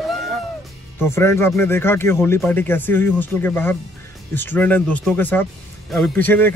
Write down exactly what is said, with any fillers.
तो फ्रेंड्स, आपने देखा कि होली पार्टी कैसी हुई हॉस्टल के बाहर स्टूडेंट एंड दोस्तों के साथ। अभी पीछे देख